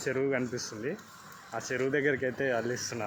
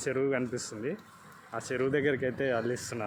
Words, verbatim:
చెరువు కనిపిస్తుంది. ఆ చెరువు దగ్గరికి అయితే అల్లిస్తున్నారు.